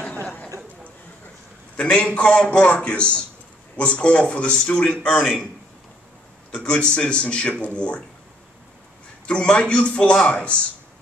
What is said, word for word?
The name Carl Barkus was called for the student earning the Good Citizenship Award. Through my youthful eyes,